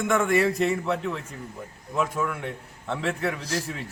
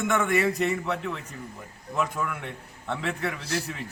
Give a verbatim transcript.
తర్వాత ఏమి చేయని పార్టీ వైసీపీ పార్టీ. ఇవాళ చూడండి, అంబేద్కర్ విదేశీ విద్య